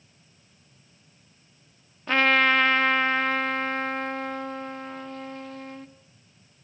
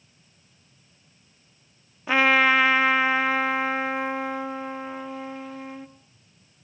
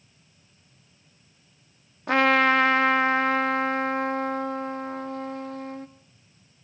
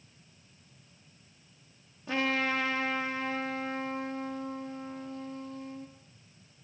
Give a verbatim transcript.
(no speech)